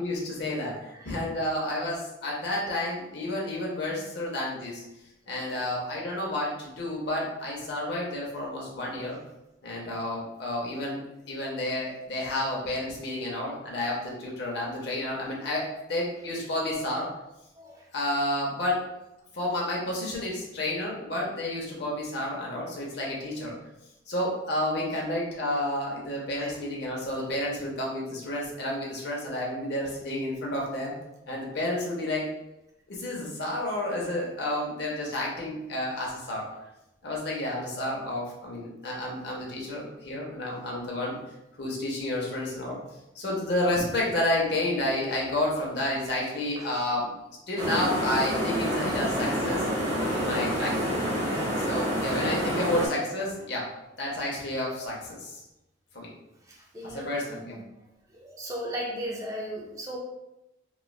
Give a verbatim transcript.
used to say that, and uh, I was at that time even even worse than this, and uh, I don't know what to do, but I survived there for almost one year, and uh, uh, even even there they have a parents meeting and all, and I have the tutor and I'm the trainer. I mean, I, they used to call me sir, uh, but for my, my position it's trainer, but they used to call me sir and also it's like a teacher. So uh, we conduct uh, the parents meeting and also the parents will come with the students along with the students and I will be there sitting in front of them, and the parents will be like, is this a sir or is it um, they're just acting uh, as a sir? I was like, yeah, I'm the sir of, I mean, I- I'm, I'm the teacher here, and I'm, I'm the one who's teaching your students and all. So the respect that I gained, I, I got from that is actually, uh, still now, I think it's a, a success in my life. So yeah, when I think about success, yeah, that's actually a success for me as a Yeah. person. Yeah. So like this, uh, so